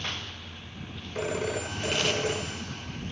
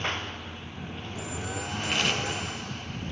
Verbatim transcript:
(no speech)